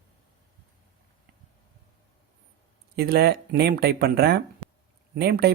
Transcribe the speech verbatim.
இதில் name type பண்ணுறேன். Name type